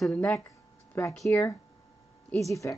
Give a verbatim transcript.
to the neck, back here, easy fix.